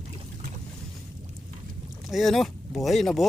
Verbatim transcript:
Ayan o, buhay na buhay.